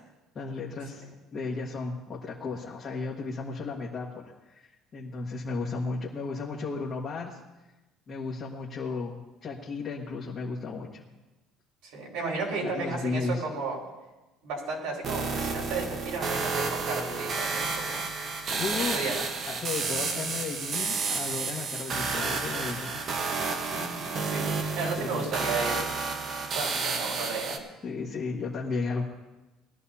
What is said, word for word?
Las letras de ella son otra cosa, o sea, ella utiliza mucho la metáfora. Entonces me gusta mucho, me gusta mucho Bruno Mars, me gusta mucho Shakira, incluso me gusta mucho. Sí, me imagino que ahí también Los hacen eso videos. como bastante, así como precisamente de Shakira, me también con Karol G, también como Uf, Rihanna. sobre todo acá en Medellín, adoran a Karol G, Karol G me gusta. Sí, eso sí me gustaría ir. Bueno, no, no de ella. Sí, sí, yo también.